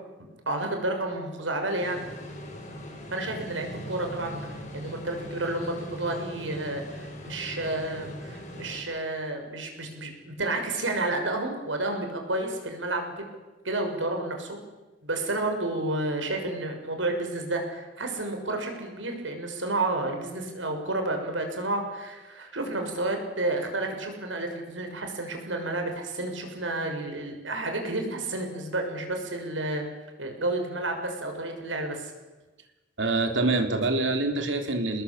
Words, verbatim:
اعتقد ده رقم خزعبلي يعني. فانا شايف ان لعيبه الكوره طبعا يعني المرتبات الكبيره اللي هم بيقبضوها دي مش مش مش مش, مش بتنعكس يعني على ادائهم، وادائهم بيبقى كويس في الملعب وكده كده وبيطوروا من نفسهم. بس انا برضو شايف ان موضوع البيزنس ده حسن من الكوره بشكل كبير، لان الصناعه البيزنس او الكوره ما بقت صناعه. شفنا مستويات اختلفت، شفنا نقل التلفزيون اتحسن، شفنا الملاعب اتحسنت، شفنا حاجات كتير اتحسنت، مش بس جوده الملعب بس او طريقه اللعب بس. آه، تمام. طب هل هل انت شايف ان